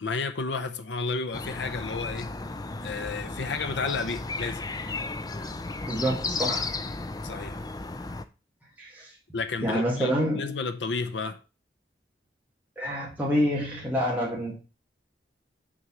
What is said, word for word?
ما هي كل واحد سبحان الله بيبقى في حاجة اللي هو ايه، آه في حاجة متعلق بيها لازم. بالظبط صح. صحيح. لكن يعني بالنسبة مثلا بالنسبة للطبيخ بقى. طبيخ، لا انا بن...